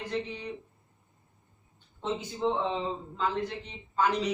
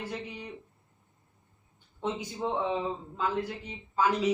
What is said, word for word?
लीजिए कि कोई किसी को मान लीजिए कि पानी में